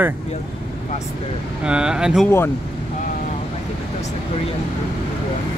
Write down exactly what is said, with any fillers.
Built faster. Uh, and who won? Uh, I think it was the Korean group who won.